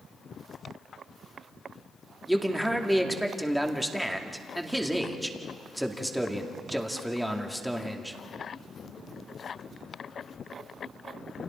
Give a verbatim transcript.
You can hardly expect him to understand, at his age, said the custodian, jealous for the honor of Stonehenge.